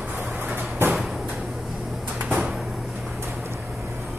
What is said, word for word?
(no speech)